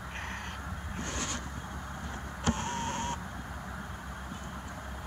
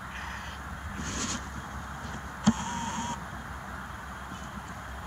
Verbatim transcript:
(no speech)